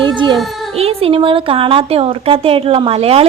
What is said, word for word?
K G F. ഈ സിനിമകൾ കാണാത്ത ഓർക്കാത്ത ആയിട്ടുള്ള മലയാളി